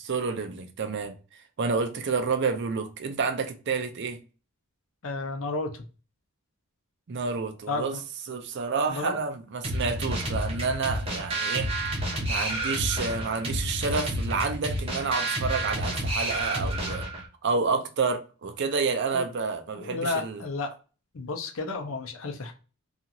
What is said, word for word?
سولو ليفلنج تمام. وانا قلت كده الرابع بلو لوك، انت عندك التالت ايه؟ آه ناروتو. ناروتو. آه بص بصراحة ناروتو. انا ما سمعتوش، لان انا يعني ايه، ما عنديش ما عنديش الشغف اللي عندك ان انا اقعد اتفرج على ألف حلقة او او اكتر وكده، يعني انا ب... ما بحبش لا ال... لا، بص كده، هو مش ألف